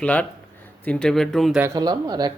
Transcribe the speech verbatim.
flat, তিনটে bedroom দেখালাম আর এক